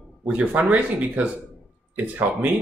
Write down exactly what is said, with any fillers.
with your fundraising because it's helped me.